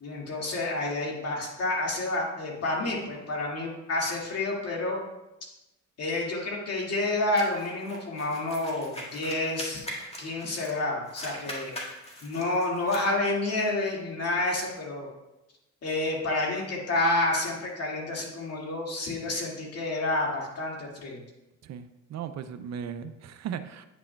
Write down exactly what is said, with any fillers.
Y entonces ahí hay basta, hace, ba- eh, para mí, pues para mí hace frío, pero eh, yo creo que llega a lo mínimo como a unos diez quince grados. O sea que no, no vas a ver nieve ni nada de eso, pero eh, para alguien que está siempre caliente, así como yo, sí le sentí que era bastante frío. Sí. No, pues me